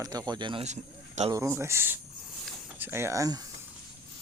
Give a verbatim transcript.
Parta ko dyan ng talurong guys. So, ayan.